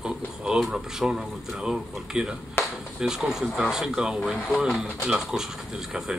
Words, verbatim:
El jugador, una persona, un entrenador, cualquiera, es concentrarse en cada momento en, en las cosas que tienes que hacer.